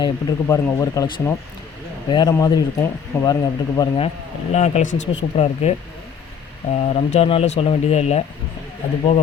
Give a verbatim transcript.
எப்படி இருக்குது பாருங்கள், ஒவ்வொரு கலெக்ஷனும் வேறு மாதிரி இருக்கும். இப்போ பாருங்கள் எப்படி இருக்குது பாருங்கள், எல்லா கலெக்ஷன்ஸுமே சூப்பராக இருக்குது. ரம்ஜான்னாலே சொல்ல வேண்டியதே இல்லை. அது போக